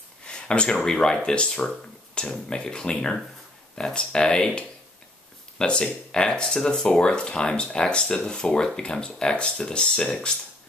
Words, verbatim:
I'm just going to rewrite this for to make it cleaner. That's eight. Let's see, x to the fourth times x to the fourth becomes x to the sixth.